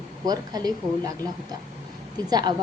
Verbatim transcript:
वर खाली होऊ लागला होता. तिचा आवाज